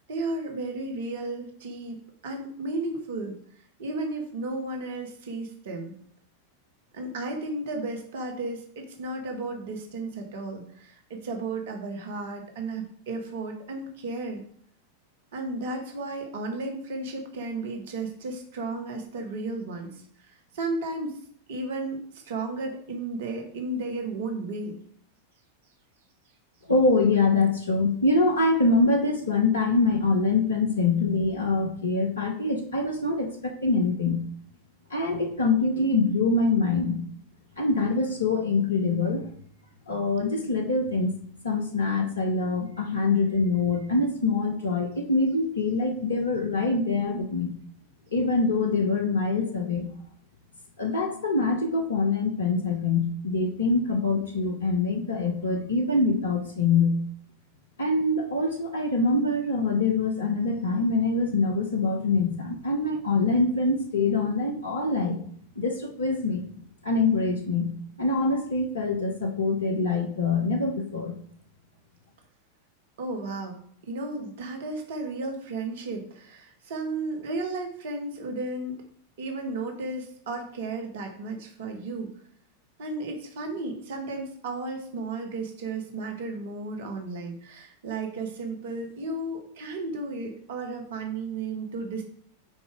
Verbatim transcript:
They are very real, deep, and meaningful, even if no one else sees them. And I think the best part is it's not about distance at all. It's about our heart and our effort and care. And that's why online friendship can be just as strong as the real ones. Sometimes even stronger in their in their own way. Oh, yeah, that's true. You know, I remember this one time my online friend sent to me a care package. I was not expecting anything, and it completely blew my mind. And that was so incredible. Uh, just little things, some snacks I love, a handwritten note, and a small toy. It made me feel like they were right there with me, even though they were miles away. Uh, That's the magic of online friends, I think. They think about you and make the effort even without seeing you. And also, I remember uh, there was another time when I was nervous about an exam, and my online friend stayed online all night just to quiz me and encourage me. And honestly, felt uh, supported like uh, never before. Oh wow, you know, that is the real friendship. Some real life friends wouldn't even notice or care that much for you. And it's funny, sometimes all small gestures matter more online. Like a simple, you can do it, or a funny meme to dis-